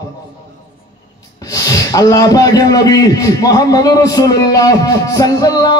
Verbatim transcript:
আল্লাহ পাকের নবী মুহাম্মদুর রাসূলুল্লাহ সাল্লাল্লাহু